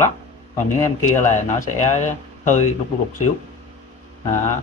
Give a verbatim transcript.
còn những em kia là nó sẽ hơi đục đục, đục xíu. Đó.